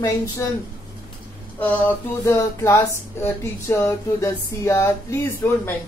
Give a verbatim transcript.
mention uh, to the class uh, teacher, to the C R, please don't mention.